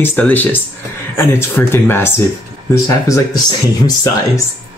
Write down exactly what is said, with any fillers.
It's delicious. And it's freaking massive. This half is like the same size.